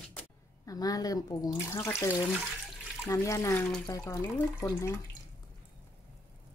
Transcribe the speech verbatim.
อาม่าเริ่มปรุงเขาก็เติมน้ำยานางลงไปก่อนอุ้ยคนนะ